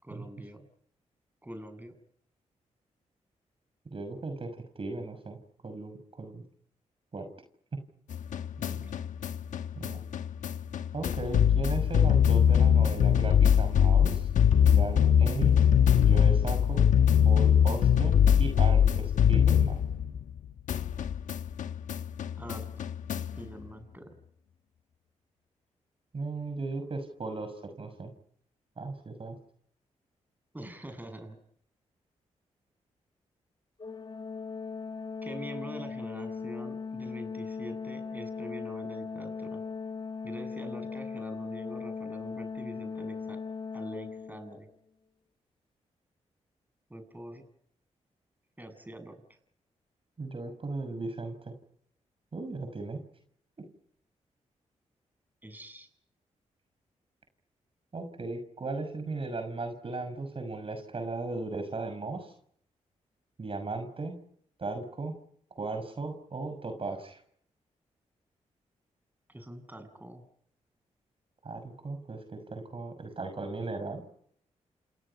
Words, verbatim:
Colombia, Colombia. Yo digo que el detective, no sé, Colum, Colum, what? Ok, ¿quién es el autor de la novela gráfica Mouse? Gary Amy, Joe Sacco, Paul Auster y Art Spiegelman. Art Spiegelman, creo. Mm, yo digo que es Paul Auster, no sé. Ah, sí, sabes. ¿Qué miembro de la generación del veintisiete es Premio Nobel de Literatura? Grecia Lorca, Gerardo Diego, Rafael Alberti, Vicente Alexa- Alexandre. Fue por García Lorca. Yo voy por el Vicente. Uy, ya tiene. Ish. Ok, ¿cuál es el mineral más blando según la escala de dureza de Mohs? ¿Diamante, talco, cuarzo o topacio? ¿Qué es un talco? Talco, pues que el talco, el talco es mineral.